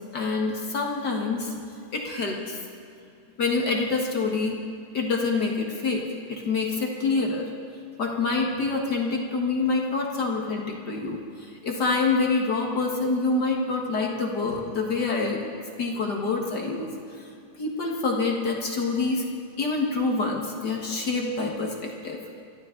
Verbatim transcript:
and sometimes it helps. When you edit a story, it doesn't make it fake, it makes it clearer. What might be authentic to me might not sound authentic to you. If I am a very raw person, you might not like the word, the way I speak or the words I use. People forget that stories, even true ones, they are shaped by perspective.